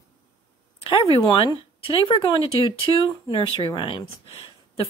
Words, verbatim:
Hi everyone! Today we're going to do two nursery rhymes. The